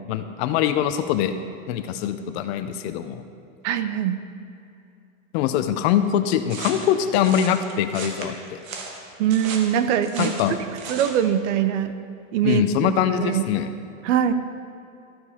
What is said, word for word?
まあ、あんまりこの外で何かするってことはないんですけども。はいはい。でもそうですね、観光地、もう観光地ってあんまりなくて、軽井沢って。うん、なんか、なんかくつろぐみたいなイメージ。うん、そんな感じですね。はい。